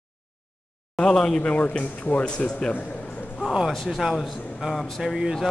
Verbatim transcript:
How long have you been working towards this, Devin? Oh, since I was um, seven years old.